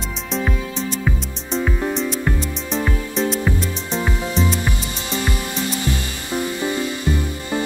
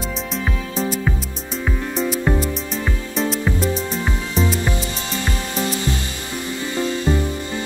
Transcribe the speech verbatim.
(no speech)